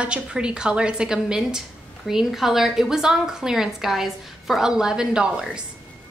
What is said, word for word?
Such a pretty color. It's like a mint green color. It was on clearance, guys, for eleven dollars.